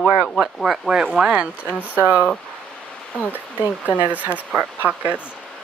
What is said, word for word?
where it, where, where it went. And so, oh, thank goodness this has pockets.